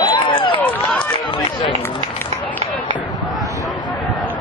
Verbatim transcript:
seventy-seven.